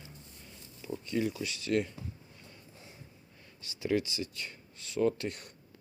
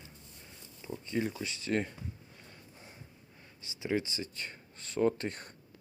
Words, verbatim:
по кількості з тридцять сотих